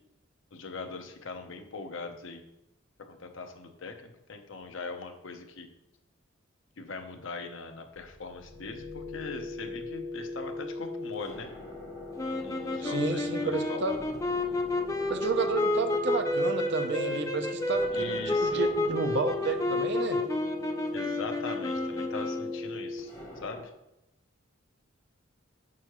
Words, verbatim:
Os jogadores ficaram bem empolgados aí com a contratação do técnico, tá? Então já é uma coisa que, que vai mudar aí na, na performance deles, porque você vê que eles estavam até de corpo mole, né? Sim, sim, parece que tava. Parece que o jogador não tava com aquela gana também ali, parece que estava tipo de derrubar o técnico também, né? Exatamente, também tava sentindo isso, sabe?